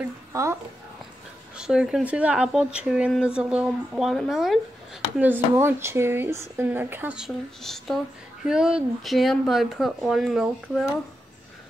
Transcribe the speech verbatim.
Up. So you can see the apple cherry, and there's a little watermelon, and there's more cherries in the cash register. Here, jam, but I put one milk there.